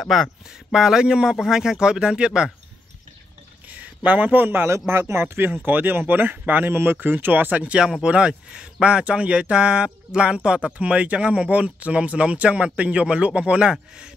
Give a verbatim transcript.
bà bà lấy nhưng mà bằng hai khang khói bị tan tiết bà bà mang phôn bà lấy bà màu viên hàng khói thì bằng phôn đấy bà này mà mới khướng cho xanh trang bằng phôn ơi bà trong vậy ta lan tỏa tập mây chẳng bằng phôn snom snom chẳng bằng tình vô mà lụa bằng phôn nè